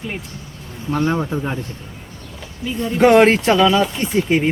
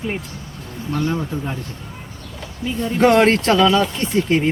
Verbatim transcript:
मला नाही वाटत गाडी शिकेल. मी घरी गाडी चालवणार किसी के भी